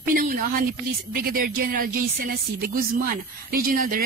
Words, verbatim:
pinangunahan ni Police Brigadier General J. Senasi de Guzman, Regional Director